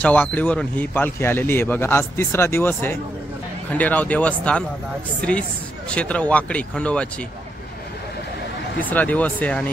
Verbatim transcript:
वाकडीवरून ही पालखी आलेली आहे बघा। आज तिसरा दिवस आहे। खंडेराव देवस्थान श्री क्षेत्र वाकडी खंडोबाची तिसरा दिवस आहे आणि